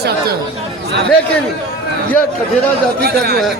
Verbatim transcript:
चाहते हो, लेकिन ये खदेरा जाति का जो है